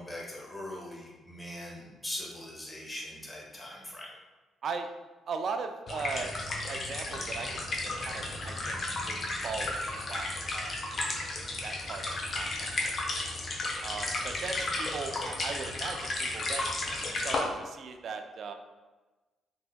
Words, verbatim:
back to early man civilization type time frame. I a lot of, uh, examples that I can think of kind of, I think, would fall within classic that part of the context. Um, but then people, I would imagine people then would start to see that, um